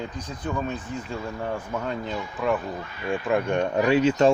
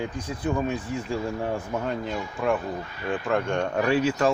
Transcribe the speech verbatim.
Після цього ми з'їздили на змагання в Прагу, Прага Ревітал.